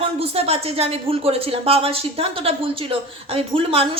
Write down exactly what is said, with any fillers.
এখন বুঝতে পারছে যে আমি ভুল করেছিলাম বা আমার সিদ্ধান্তটা ভুল ছিল, আমি ভুল মানুষ